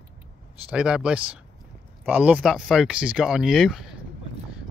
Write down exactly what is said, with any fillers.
Stay there, Bliss. But I love that focus he's got on you.